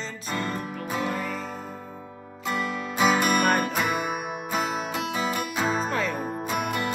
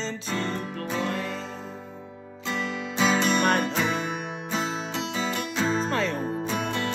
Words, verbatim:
to blame. I know.